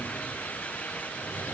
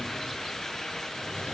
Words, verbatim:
(no speech)